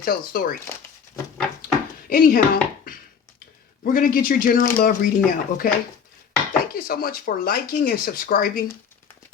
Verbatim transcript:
tell a story. Anyhow, we're going to get your general love reading out, okay? Thank you so much for liking and subscribing.